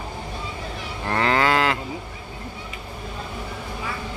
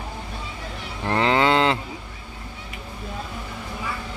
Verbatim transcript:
อ๋อ